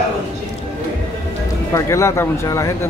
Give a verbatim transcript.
Para que lata, mucha la gente